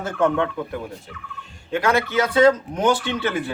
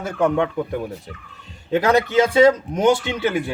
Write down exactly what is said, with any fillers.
আমাদের কনভার্ট করতে বলেছে। এখানে কি আছে, মোস্ট ইন্টেলিজেন্ট